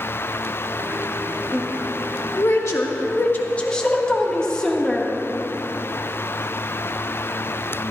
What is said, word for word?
Richard, Richard, you should have told me sooner.